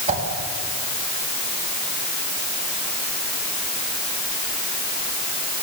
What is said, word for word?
(no speech)